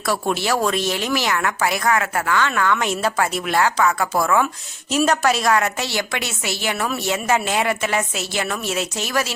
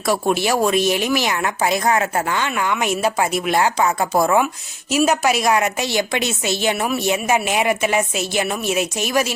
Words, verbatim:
இருக்கக்கூடிய ஒரு எளிமையான பரிகாரத்தை தான் நாம இந்த பதிவுல பார்க்க போறோம். இந்த பரிகாரத்தை எப்படி செய்யணும், எந்த நேரத்துல செய்யணும், இதை செய்வதின்